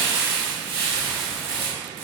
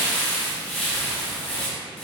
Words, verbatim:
(no speech)